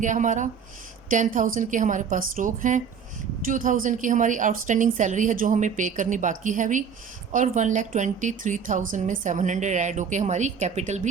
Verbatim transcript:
गया हमारा। Ten thousand के हमारे पास स्टॉक हैं, टू थाउजेंड की हमारी आउटस्टैंडिंग सैलरी है जो हमें पे करनी बाकी है अभी, और one lakh twenty three thousand में सेवन हंड्रेड ऐड होके हमारी कैपिटल भी